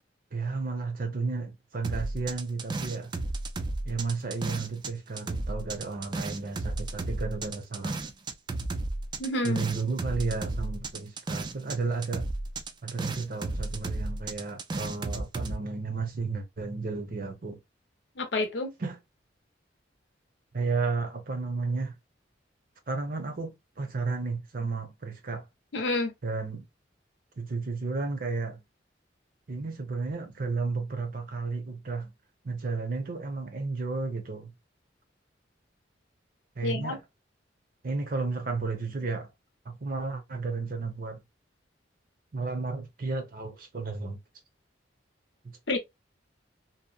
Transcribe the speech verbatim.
ya malah jatuhnya bukan kasihan sih, tapi ya ya masa iya kita sekarang tahu dari orang lain dan sakit hati gara-gara salah hmm. dulu kali ya sama sekarang. Terus adalah ada ada lagi tahu satu hal yang kayak uh, apa namanya masih ngeganjel di aku. Apa itu? Kayak apa namanya, sekarang kan aku pacaran nih sama Priska mm. dan jujur-jujuran kayak ini sebenarnya dalam beberapa kali udah ngejalanin tuh emang enjoy gitu kayaknya. Yeah. Ini kalau misalkan boleh jujur ya, aku malah ada rencana buat melamar dia tahu sebenarnya.